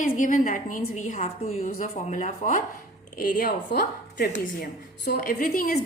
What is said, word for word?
is given, that means we have to use the formula for area of a trapezium. So everything is